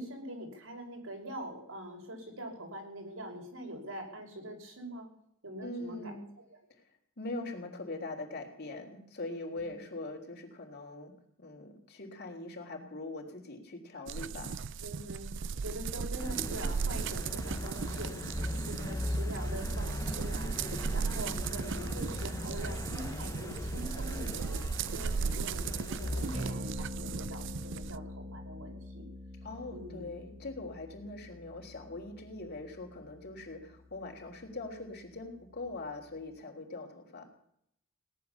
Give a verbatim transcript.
医生给你开的那个药，呃，说是掉头发的那个药，你现在有在按时地吃吗？有没有什么改进嗯，呀？没有什么特别大的改变，所以我也说就是可能，嗯，去看医生还不如我自己去调理吧。嗯哼，有的时候真的是啊，换一种生活方式，这个食疗的方式啊，可以掌握我们的饮食时候要安排一个轻松的造成的掉头发的问题。哦，嗯。对，这个我还真的是没有想过，一直以为说可能就是我晚上睡觉睡的时间不够啊，所以才会掉头发。